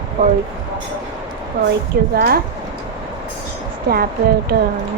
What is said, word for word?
ഒഴിക്കുക. സ്റ്റാപ്പ് ഔട്ട്